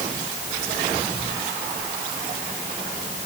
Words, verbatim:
(no speech)